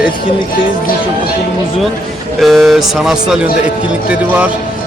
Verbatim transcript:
Etkinlikteyiz. Birçok okulumuzun e, sanatsal yönde etkinlikleri var.